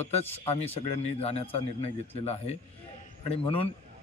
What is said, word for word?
आम्ही सगळ्यांनी जाण्याचा निर्णय घेतलेला आहे आणि म्हणून